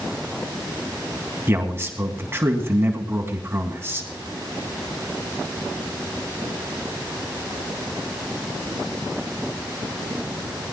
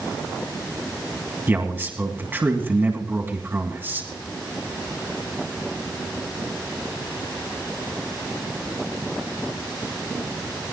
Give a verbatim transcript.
He always spoke the truth and never broke a promise.